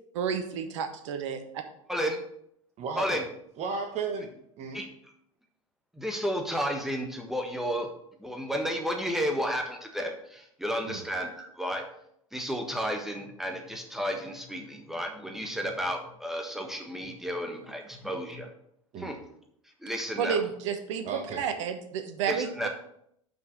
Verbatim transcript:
briefly touched on it. Colin, what Colin, what happened? Mm-hmm. He, this all ties into what you're when they when you hear what happened to them, you'll understand, right? This all ties in, and it just ties in sweetly, right? When you said about uh, social media and exposure, mm. hmm. listen Colin, now. Just be prepared. Okay. That's very. Listen now.